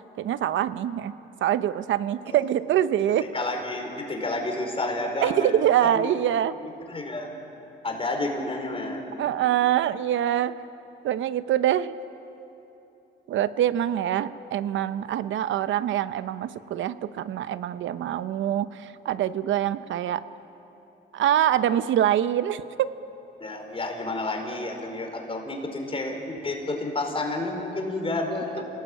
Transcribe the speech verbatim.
kayaknya salah nih ya, salah jurusan nih, kayak gitu sih. Ditinggal lagi ditinggal lagi susah ya kan. Iya iya. Gitu ya. Ada aja gunanya mah ya. Heeh, iya. Pokoknya gitu deh. Berarti emang ya, emang ada orang yang emang masuk kuliah tuh karena emang dia mau, ada juga yang kayak, ah ada misi lain. Ya, ya gimana lagi atau atau ngikutin cewek, ngikutin pasangannya mungkin juga ada tuh.